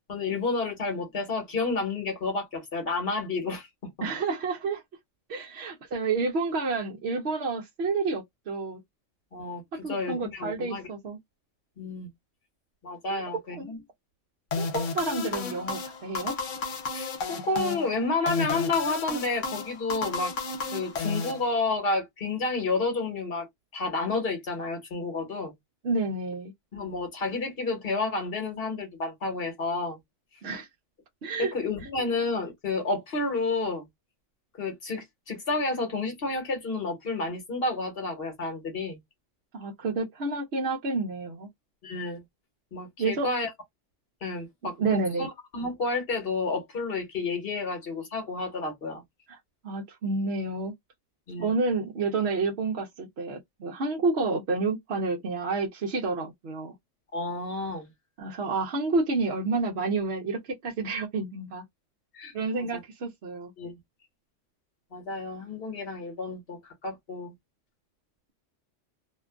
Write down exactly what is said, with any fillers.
저는 일본어를 잘 못해서 기억 남는 게 그거밖에 없어요. 나마비로. 맞아요. 일본 가면 일본어 쓸 일이 없죠. 어, 하도 그저 그런 거 요즘에 잘 돼 워낙에, 있어서. 음, 맞아요. 그 홍콩, 홍콩 사람들은 영어 잘해요? 홍콩 웬만하면 한다고 하던데, 거기도 막 그 중국어가 굉장히 여러 종류 막 다 나눠져 있잖아요. 중국어도. 네네. 그래서 뭐 자기들끼리도 대화가 안 되는 사람들도 많다고 해서. 근데 그 요즘에는 그 어플로 그 즉, 즉석에서 동시 통역해주는 어플 많이 쓴다고 하더라고요, 사람들이. 아, 그게 편하긴 하겠네요. 네. 막 예전, 길가에서, 네, 막 네네네. 복숭아 먹고 할 때도 어플로 이렇게 얘기해가지고 사고 하더라고요. 아, 좋네요. 네. 저는 예전에 일본 갔을 때 그 한국어 메뉴판을 그냥 아예 주시더라고요. 어, 그래서 아, 한국인이 얼마나 많이 오면 이렇게까지 되어 있는가 그런 맞아. 생각했었어요. 네. 맞아요. 한국이랑 일본은 또 가깝고,